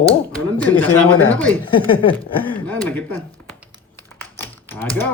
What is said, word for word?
Oo. Ganun din. Kasama din ako eh. Yan, nakita. Agaw.